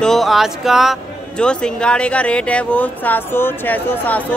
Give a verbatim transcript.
तो आज का जो सिंघाड़े का रेट है वो सात सौ, छह सौ, सात सौ